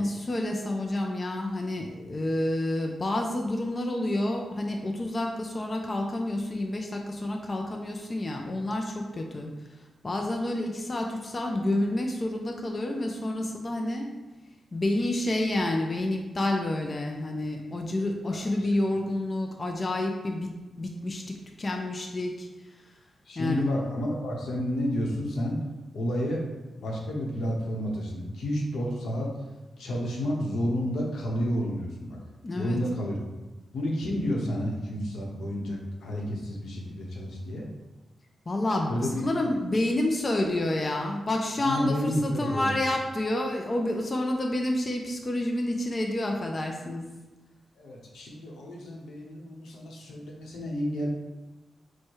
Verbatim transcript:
Söylesem hocam ya hani e, bazı durumlar oluyor. Hani otuz dakika sonra kalkamıyorsun, yirmi beş dakika sonra kalkamıyorsun ya. Onlar çok kötü. Bazen öyle iki saat, üç saat gömülmek zorunda kalıyorum ve sonrasında hani beyin şey yani beyin iptal böyle hani aşırı, aşırı bir yorgunluk, acayip bir bit, bitmişlik, tükenmişlik. Şimdi yani bak ama bak sen ne diyorsun sen? Olayı başka bir platforma taşıdın. iki üç dört saat çalışmak zorunda kalıyorum diyorsun bak. Evet. Zorunda kalıyorum. Bunu kim diyor sana iki üç saat boyunca hareketsiz bir şekilde çalış diye? Valla sanırım beynim söylüyor ya. Bak şu anda fırsatım var yap diyor. O sonra da benim şey psikolojimin içine ediyor affedersiniz. Evet şimdi o yüzden beynin bunu sana söylemesine engel